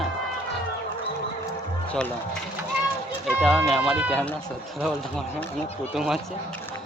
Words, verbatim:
চলো, এটা আমি আমারই ক্যামেরা, সত্যি বলতে পারবো, অনেক কুটুম আছে।